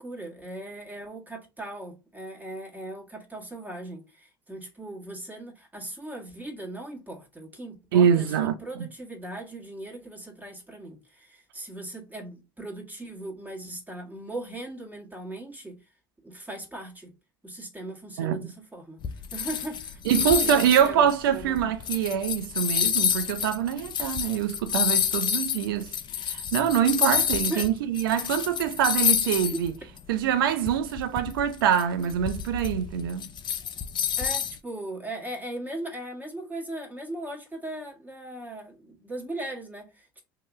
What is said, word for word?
Cura, é, é o capital, é, é, é o capital selvagem. Então, tipo, você, n- a sua vida não importa. O que importa é a sua Exato. produtividade e o dinheiro que você traz para mim. Se você é produtivo, mas está morrendo mentalmente, faz parte. O sistema funciona É. dessa forma. E funciona, e eu posso te Então, afirmar que é isso mesmo, porque eu estava na R H, né? Eu escutava isso todos os dias. Não, não importa, ele tem que ir. Ah, quantos atestados ele teve? Se ele tiver mais um, você já pode cortar. É mais ou menos por aí, entendeu? É, tipo, é, é, é, a mesma, é a mesma coisa, a mesma lógica da, da- das mulheres, né?